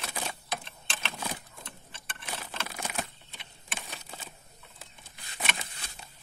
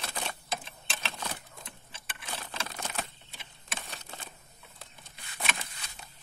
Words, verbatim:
(no speech)